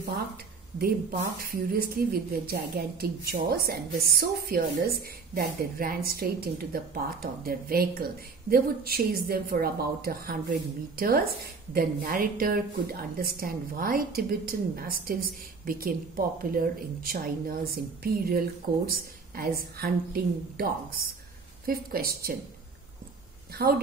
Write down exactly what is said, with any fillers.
barked, they barked furiously with their gigantic jaws and were so fearless that they ran straight into the path of their vehicle. They would chase them for about a hundred meters. The narrator could understand why Tibetan Mastiffs became popular in China's imperial courts as hunting dogs. Fifth question. How